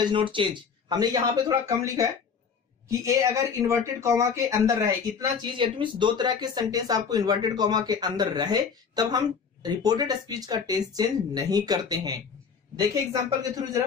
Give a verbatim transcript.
Does not change. हमने यहाँ पे थोड़ा कम लिखा है कि ए अगर इन्वर्टेड कॉमा के अंदर रहे, इतना चीज इट मींस दो तरह के सेंटेंस आपको इन्वर्टेड कॉमा के अंदर रहे तब हम रिपोर्टेड स्पीच का टेंस चेंज नहीं करते हैं। देखिए एग्जांपल के थ्रू जरा,